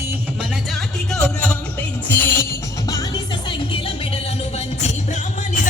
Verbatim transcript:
మన జాతి గౌరవం పెంచి బానిస సంఖ్యల మెడలను వంచి బ్రాహ్మణి